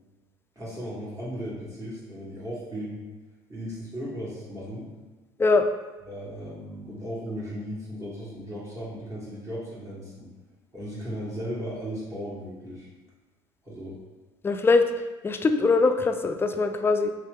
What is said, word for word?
Hast du noch noch andere N P Cs, äh, die auch wen wenigstens irgendwas machen, Ja. ähm, und auch irgendwelche Needs und sonst was und Jobs haben und du kannst die Jobs enhancen. Oder sie können halt selber alles bauen wirklich. Also Ja, vielleicht ja stimmt, oder noch krasser, dass man quasi